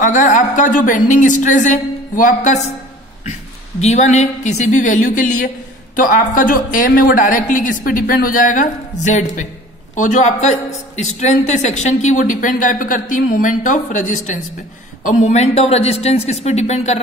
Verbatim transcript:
अगर आपका जो बेंडिंग स्ट्रेस है वो आपका गिवन है किसी भी वैल्यू के लिए, तो आपका जो एम है वो डायरेक्टली किस पे डिपेंड हो जाएगा, जेड पे, और जो आपका स्ट्रेंथ है सेक्शन की वो डिपेंड काय पे करती है, मोमेंट ऑफ रेजिस्टेंस पे, और मोमेंट ऑफ रेजिस्टेंस किस पे डिपेंड कर